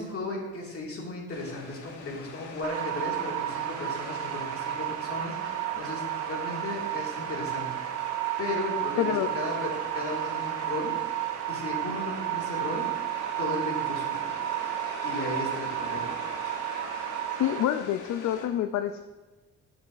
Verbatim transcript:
un juego que se hizo muy interesante, es como, es como jugar ajedrez, pero con cinco personas o con cinco personas, entonces realmente es interesante. Pero, pero cada, cada uno tiene un rol, y si uno no cumple ese rol, todo el equipo sufre. Y ahí está el problema. Sí, bueno, de hecho, entonces me parece